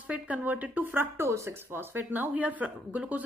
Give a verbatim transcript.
phosphate converted to fructose six phosphate. Now here glucose